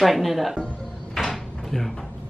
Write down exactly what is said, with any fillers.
brighten it up. Yeah.